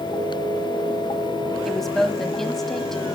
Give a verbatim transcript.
It was both an instinct